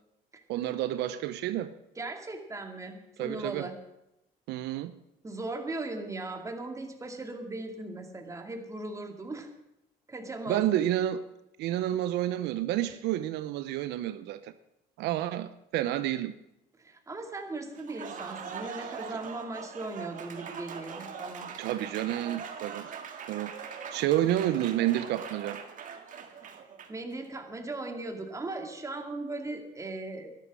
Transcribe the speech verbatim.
Onların da adı başka bir şey de. Gerçekten mi? Tabii tabii. Turnuvalı. Hı -hı. Zor bir oyun ya. Ben onda hiç başarılı değildim mesela. Hep vurulurdum. Ben de Kaçamazdım. inan inanılmaz oynamıyordum. Ben hiçbir oyunu inanılmaz iyi oynamıyordum zaten. Ama fena değildim. Ama sen hırslı bir insansın. Yine de kazanma amaçlı oynuyordun gibi geliyor bana. Tabii canım. Tabii. Tabii. Şey oynuyor muydunuz? Mendil kapmaca. Mendil kapmaca oynuyorduk ama şu an böyle e,